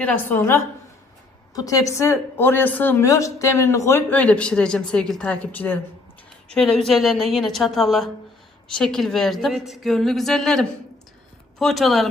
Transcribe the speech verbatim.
Biraz sonra bu tepsi oraya sığmıyor. Demirini koyup öyle pişireceğim sevgili takipçilerim. Şöyle üzerlerine yine çatalla şekil verdim. Evet gönlü güzellerim. Poğaçalarım